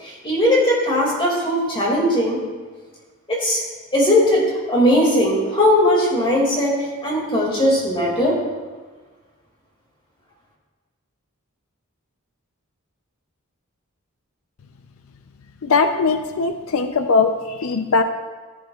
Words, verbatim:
Even if the tasks are so challenging, it's isn't it amazing how much mindset and cultures matter? That makes me think about feedback